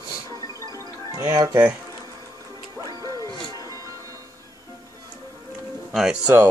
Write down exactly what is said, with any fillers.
Yeah, okay. Alright, so